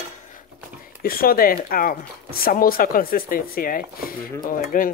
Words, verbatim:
You saw the um, samosa consistency, right? Mm-hmm. Oh, we're doing